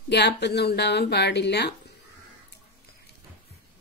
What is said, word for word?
ഗ്യാപ്പൊന്നും ഉണ്ടാവാൻ പാടില്ല.